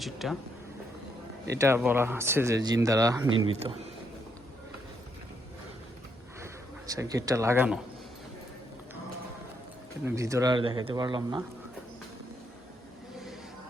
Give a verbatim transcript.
মসজিদটা এটা বলা আছে যে জিন দ্বারা নির্মিত। আচ্ছা, গেটটা লাগানো, ভিতরে আর দেখাইতে পারলাম না।